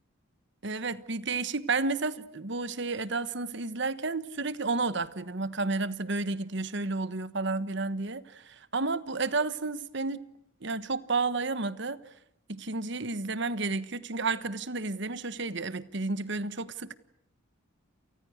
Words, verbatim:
Evet, bir değişik. Ben mesela bu şeyi Eda Sınıf'ı izlerken sürekli ona odaklıydım. Ha, kamera mesela böyle gidiyor, şöyle oluyor falan filan diye. Ama bu Eda Sınıf beni yani çok bağlayamadı. İkinciyi izlemem gerekiyor. Çünkü arkadaşım da izlemiş, o şey diyor. Evet, birinci bölüm çok sık.